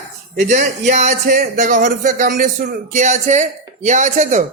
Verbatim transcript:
এই যে ইয়া আছে, দেখো হরফে কামরে কে আছে? ইয়া আছে তো।